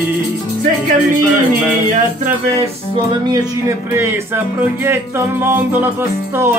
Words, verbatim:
Se cammini attraverso la mia cinepresa, proietto al mondo la tua storia.